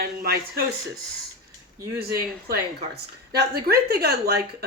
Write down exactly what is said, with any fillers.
and mitosis using playing cards. Now, the great thing I like